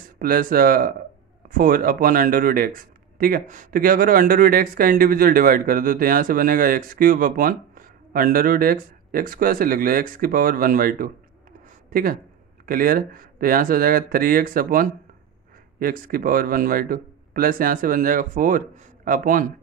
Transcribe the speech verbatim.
Plus four upon under root x, ठीक है। तो क्या करो, अंडर रूट एक्स का इंडिविजुअल डिवाइड कर दो, तो यहाँ से बनेगा x cube upon under root x, x को ऐसे लिख लो एक्स की पावर वन बाई टू, ठीक है, क्लियर है। तो यहाँ से हो जाएगा थ्री एक्स अपॉन एक्स की power one by two, plus यहाँ से बन जाएगा फोर अपॉन